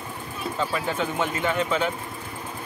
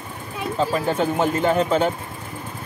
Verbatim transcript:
आपण त्याचा रुमाल दिला आहे परत.